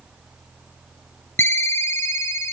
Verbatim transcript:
(no speech)